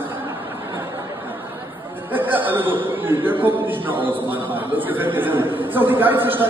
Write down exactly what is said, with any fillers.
Also, nö, der kommt nicht mehr aus, Mannheim. Das gefällt mir sehr gut. Ist auch die geilste Stadt.